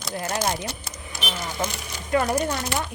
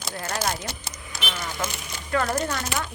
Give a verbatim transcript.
വേറെ കാര്യം. അപ്പം ഇഷ്ടമുള്ളവർ കാണുക,